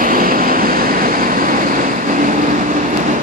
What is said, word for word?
(no speech)